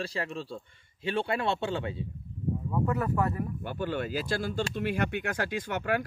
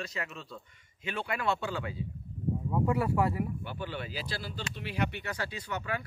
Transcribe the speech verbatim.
ॲग्रोचं हे लोकांना वापरलं पाहिजे. वापरलंच पाहिजे ना, वापरलं पाहिजे. याच्यानंतर तुम्ही ह्या पिकासाठीच वापरा.